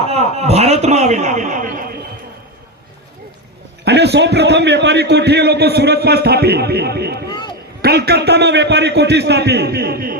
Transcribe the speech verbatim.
ભારતમાં આવેલા અને સૌપ્રથમ વેપારી કોઠી એ લોકો સુરતમાં સ્થાપી, કલકત્તામાં વેપારી કોઠી સ્થાપી,